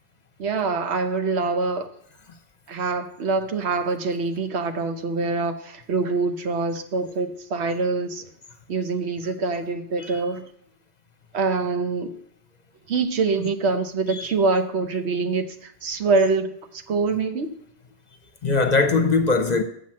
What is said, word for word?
Yeah, I would love a have love to have a jalebi cart also where a robot draws perfect spirals using laser guided better. And each jalebi comes with a Q R code revealing its swirl score maybe. Yeah, that would be perfect.